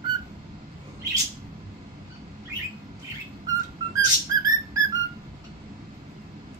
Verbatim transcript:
(no speech)